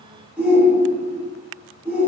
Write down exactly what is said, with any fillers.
(no speech)